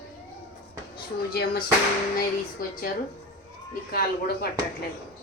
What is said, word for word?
Shoes ఏమో చిన్నవి తీసుకొచ్చారు, ఈ కాలు కూడా పట్టట్లేదు.